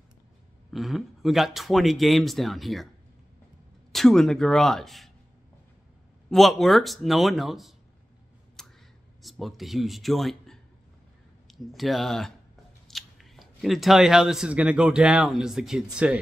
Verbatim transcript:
Mm-hmm. We got twenty games down here. Two in the garage. What works? No one knows. Smoked a huge joint. And, uh, gonna tell you how this is gonna go down, as the kids say.